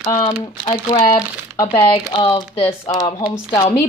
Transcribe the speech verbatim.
um, I grabbed a bag of this um, Homestyle meatballs.